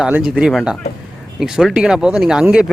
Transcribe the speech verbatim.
அலைஞ்சு தெரிய வேண்டாம். நீங்கள் சொல்லிட்டீங்கன்னா போதும், நீங்கள் அங்கே